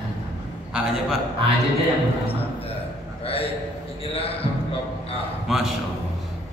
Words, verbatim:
A aja Pak. A aja dia yang pertama. Baik, inilah amplop A. Masya Allah.